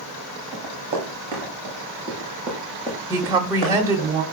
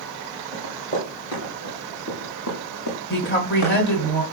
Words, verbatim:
He comprehended more.